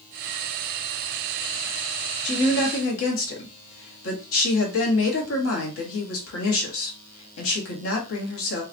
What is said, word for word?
She knew nothing against him, but she had then made up her mind that he was pernicious, and she could not bring herself